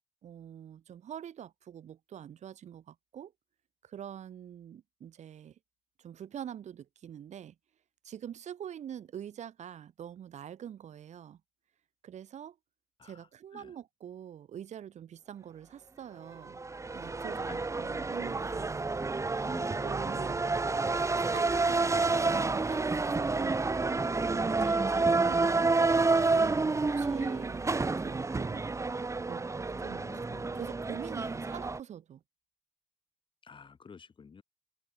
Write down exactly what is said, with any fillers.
어 좀 허리도 아프고 목도 안 좋아진 것 같고 그런 인제 좀 불편함도 느끼는데 지금 쓰고 있는 의자가 너무 낡은 거예요. 그래서 제가 아 큰맘 네. 먹고 의자를 좀 비싼 거를 샀어요. 뭐 이틀 전부터 했는데 한 지금 세 달이 넘었어요. 근데 인제 어 옷이 좀 뭐랄까 계속 고민이에요 사 놓고서도. 아 그러시군요.